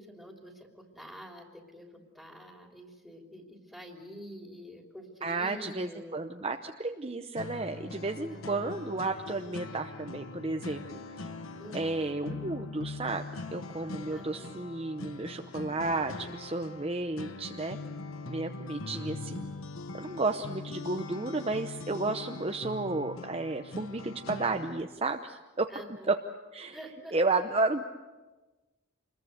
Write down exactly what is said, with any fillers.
Não, de você acordar, ter que levantar e se e e sair com Ah, de vez em filho. quando bate preguiça, né. E de vez em quando o hábito alimentar também, por exemplo, Hum. eh, eu mudo, sabe. Eu como meu docinho, meu chocolate, meu sorvete, né, minha comidinha, assim. Eu não gosto muito de gordura, mas eu gosto eu sou, eh, formiga de padaria, sabe. Eu Aham. adoro eu adoro